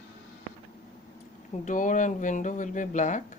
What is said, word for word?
Door and window will be black.